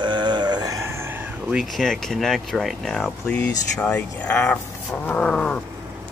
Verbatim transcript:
Uh, we can't connect right now. Please try again.